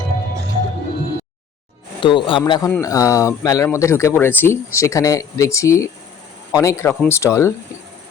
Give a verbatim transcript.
তো আমরা এখন মেলার মধ্যে ঢুকে পড়েছি। সেখানে দেখছি অনেক রকম স্টল,